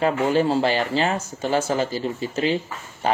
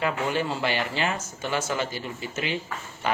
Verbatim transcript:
boleh membayarnya setelah sholat Idul Fitri